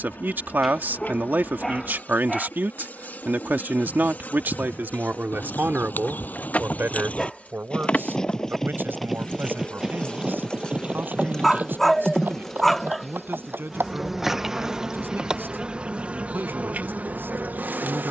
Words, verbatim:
of each class and the life of each are in dispute, and the question is not which life is more or less honorable, or better or worse, but which is more pleasant or painless. How can you make this speak to you? And what does the judge affirm? Which is next? The pleasure is next.